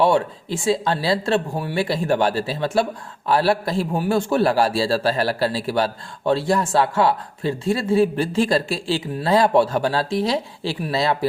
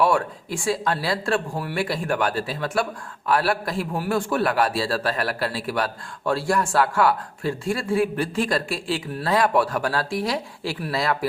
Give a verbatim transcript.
और इसे अन्यत्र भूमि में कहीं दबा देते हैं, मतलब अलग कहीं भूमि में उसको लगा दिया जाता है अलग करने के बाद, और यह शाखा फिर धीरे धीरे वृद्धि करके एक नया पौधा बनाती है, एक नया पेड़